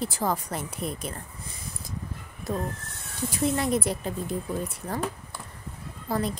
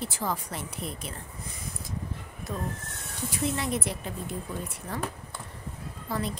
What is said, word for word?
কিছু অফলাইন থেকে কেনা। তো কিছুদিন আগে যে একটা ভিডিও করেছিলাম, অনেক